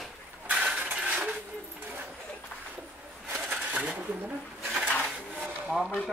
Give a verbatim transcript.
Mamay